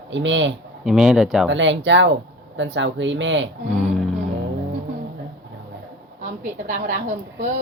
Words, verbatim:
อีแม่อีแม่เด้อเจ้าตะแรงเจ้าตอนเช้าคืออีแม่อืมออมปิดตะรังรังเฮิมเปิ้